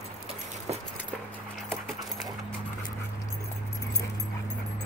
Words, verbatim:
(no speech)